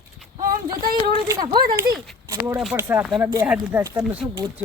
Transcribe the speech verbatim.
આમ જોતા એ રોડ થી કાપો જલ્દી રોડ પર સાધન બે હાથ દીધા તને શું ગોત